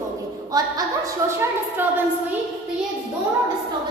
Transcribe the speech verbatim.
होगी। और अगर सोशल डिस्टर्बेंस हुई तो ये दोनों डिस्टर्बेंस